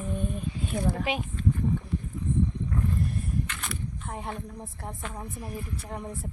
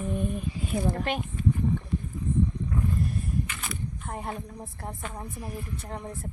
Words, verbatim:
हे बघा. Hi hello नमस्कार सर्वांचं माझ्या यूट्यूब चॅनलमध्ये